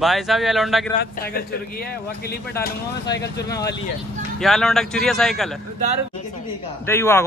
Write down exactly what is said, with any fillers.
भाई साहब ये लौंडा की रात साइकिल चुर गई है, वह किली पे डालूंगा मैं, साइकिल चुरने वाली है। यहाँ लौंडा की चुरी है साइकिल।